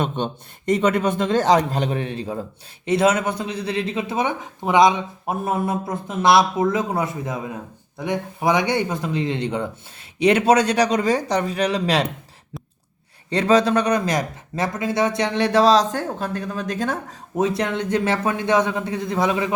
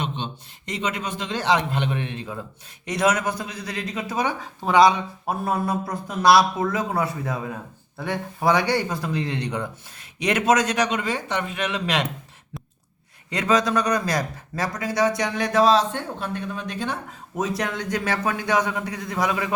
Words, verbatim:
এই কটি প্রশ্নগুলি আর ভালো করে রেডি করো। এই ধরনের প্রশ্নগুলি যদি রেডি করতে পারো তোমরা আর অন্য অন্য প্রশ্ন না পড়লেও কোনো অসুবিধা হবে না। তাহলে সবার আগে এই প্রশ্নগুলি রেডি করো। এরপরে যেটা করবে তারপর সেটা হলো ম্যাপ। এরপরে তোমরা করো ম্যাপ। ম্যাপ পয়েন্টিং দেওয়া চ্যানেলে দেওয়া আছে, ওখান থেকে তোমরা দেখে নাও। ওই চ্যানেলে যে ম্যাপ পয়েন্টিং দেওয়া আছে ওখান থেকে যদি ভালো করে